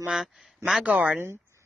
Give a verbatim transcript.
my my garden,